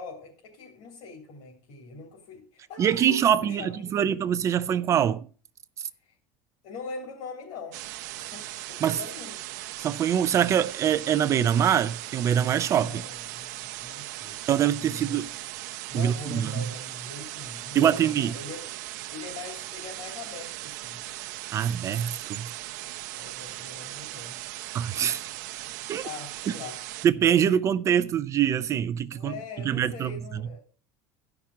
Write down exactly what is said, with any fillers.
É que não sei como é que... Eu nunca fui... Ah, e aqui em shopping, aqui em Floripa, você já foi em qual? Eu não lembro o nome, não. Mas só foi um... Será que é, é, é na Beira-Mar? Tem um Beira-Mar Shopping. Então deve ter sido... Iguatemi. Ele é mais, ele é mais aberto. Aberto? Ah, Depende do contexto do dia, assim, o que, que, é, que é aberto pra você.